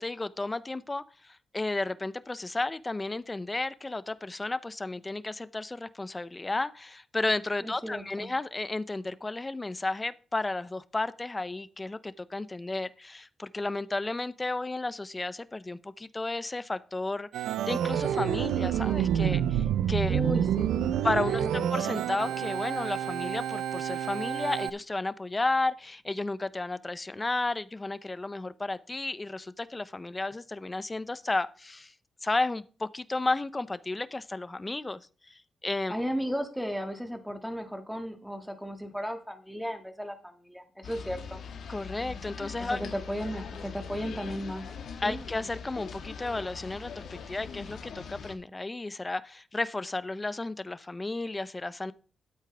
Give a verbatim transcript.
te digo, toma tiempo eh, de repente procesar y también entender que la otra persona pues también tiene que aceptar su responsabilidad, pero dentro de Es todo también es cierto. as- e- entender cuál es el mensaje para las dos partes ahí, qué es lo que toca entender, porque lamentablemente hoy en la sociedad se perdió un poquito ese factor de incluso familia, ¿sabes? Que, que Uy, sí. para uno está por sentado que, bueno, la familia, por, por ser familia, ellos te van a apoyar, ellos nunca te van a traicionar, ellos van a querer lo mejor para ti, y resulta que la familia a veces termina siendo hasta, ¿sabes?, un poquito más incompatible que hasta los amigos. Em, Hay amigos que a veces se portan mejor con o sea, como si fueran familia en vez de la familia. Eso es cierto. correcto, entonces O sea, que te apoyen me que te apoyen también más. hay Sí. que hacer como un poquito de evaluación en retrospectiva de qué es lo que toca aprender ahí. ¿Será reforzar los lazos entre las familias? ¿Será sanar